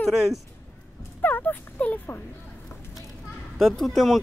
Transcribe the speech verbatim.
trezi. Da, nu știu cu telefon. Dar du-te, mă,